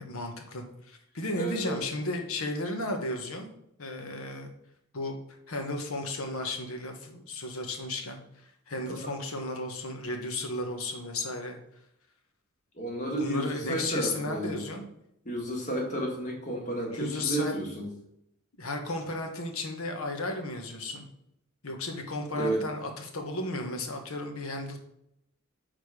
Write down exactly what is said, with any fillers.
Mantıklı. Bir de ne diyeceğim şimdi şeyleri nerede yazıyorsun? Ee, bu handle fonksiyonlar şimdi laf söz açılmışken handle fonksiyonlar olsun, reducer'lar olsun vesaire. Onları bunları Next.js'te nerede yazıyorsun? User side tarafındaki komponentleri içinde yazıyorsun. Her komponentin içinde ayrı ayrı mı yazıyorsun? Yoksa bir komponentten evet. atıfta bulunmuyor mu? Mesela atıyorum bir handle